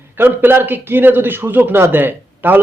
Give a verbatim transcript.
কারণ প্লেয়ারকে কিনে যদি সুযোগ না দেয় তাহলে